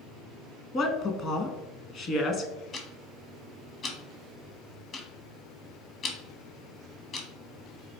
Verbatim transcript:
"What, Papa?" she asked.